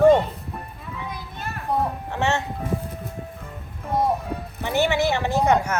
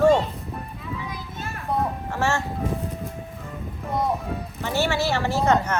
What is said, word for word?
ลูกเอามามานี่มานี่เอามานี่ก่อนค่ะ